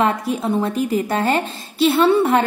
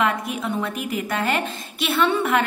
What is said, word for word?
बात की अनुमति देता है कि हम भारत